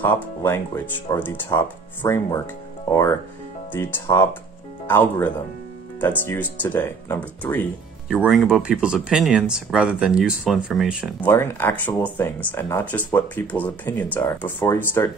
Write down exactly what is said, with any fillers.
top language or the top framework or the top algorithm that's used today. Number three, you're worrying about people's opinions rather than useful information. Learn actual things and not just what people's opinions are before you start